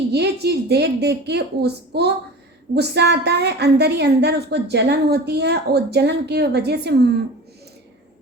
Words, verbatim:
ये चीज़ देख देख के उसको गुस्सा आता है, अंदर ही अंदर उसको जलन होती है और जलन की वजह से